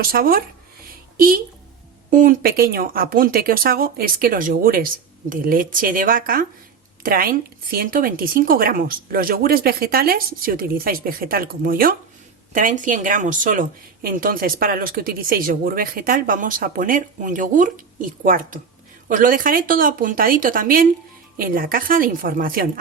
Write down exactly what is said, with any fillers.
sabor. Y un pequeño apunte que os hago es que los yogures de leche de vaca traen ciento veinticinco gramos. Los yogures vegetales, si utilizáis vegetal como yo, traen cien gramos solo. Entonces, para los que utilicéis yogur vegetal, vamos a poner un yogur y cuarto. Os lo dejaré todo apuntadito también en la caja de información.